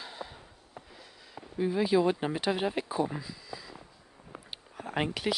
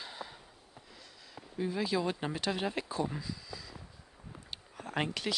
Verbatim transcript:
wie wir hier heute Nachmittag wieder wegkommen. Weil eigentlich